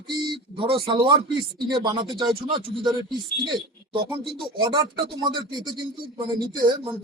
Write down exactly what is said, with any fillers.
কি ধরো সালোয়ার পিস কিনে বানাতে চাইছো না, চুড়িদারের পিস কিনে, তখন কিন্তু অর্ডারটা তোমাদের পেতে কিন্তু মানে নিতে মানে